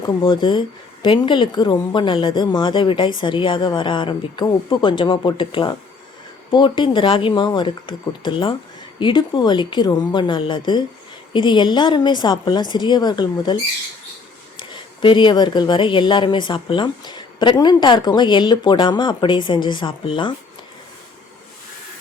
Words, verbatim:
இருக்கும்போது பெண்களுக்கு ரொம்ப நல்லது. மாதவிடாய் சரியாக வர ஆரம்பிக்கும். உப்பு கொஞ்சமாக போட்டுக்கலாம். போட்டு இந்த ராகி மாவு வறுத்து கொடுத்துடலாம். இடுப்பு வலிக்கு ரொம்ப நல்லது. இது எல்லாருமே சாப்பிட்லாம். சிறியவர்கள் முதல் பெரியவர்கள் வரை எல்லாருமே சாப்பிட்லாம். ப்ரெக்னெண்ட்டாக இருக்கவங்க எள்ளு போடாமல் அப்படியே செஞ்சு சாப்பிட்லாம்.